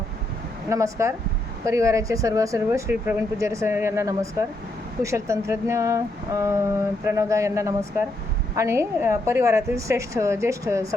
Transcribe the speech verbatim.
नमस्कार. परिवाराचे सर्व सर्व श्री प्रवीण पुजारी सर यांना नमस्कार. कुशल तंत्रज्ञ प्रणवदा यांना नमस्कार. आणि परिवारातील श्रेष्ठ ज्येष्ठ